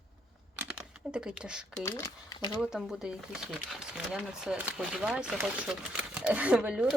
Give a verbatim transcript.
Він такий тяжкий, можливо, там буде якийсь рідкісний. Я на це сподіваюся, хочу велюр